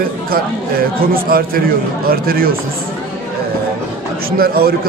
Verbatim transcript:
Konus arteriosus. Şunlar auricular